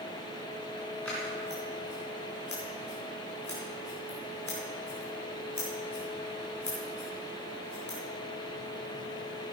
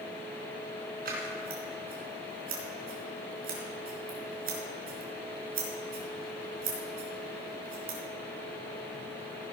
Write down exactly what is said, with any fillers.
(no speech)